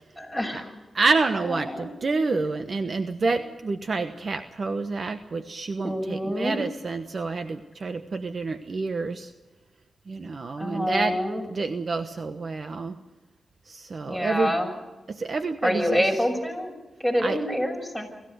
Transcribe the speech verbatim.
I don't know what to do. And, and, and the vet, we tried cat Prozac, which she won't take medicine, so I had to try to put it in her ears, you know, and that didn't go so well. So yeah. every, it's everybody's... Are you able to get it I, in your ears? Or?